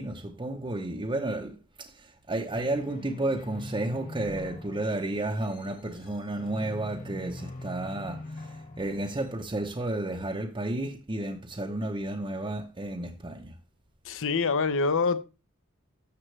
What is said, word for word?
supongo, y, y bueno, ¿hay, ¿hay algún tipo de consejo que tú le darías a una persona nueva que se está en ese proceso de dejar el país y de empezar una vida nueva en España? Sí, a ver, yo